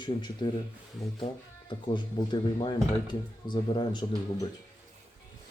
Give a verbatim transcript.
чотири болта. Також болти виймаємо, гайки забираємо, щоб не згубити.